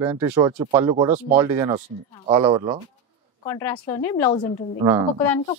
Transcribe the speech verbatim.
Plain tissue వచ్చి పళ్ళు కూడా స్మాల్ డిజైన్ వస్తుంది ఆల్ ఓవర్ లో. కాంట్రాస్ట్ లోనే బ్లౌజ్ ఉంటుంది. ఒక్కొక్కదానికి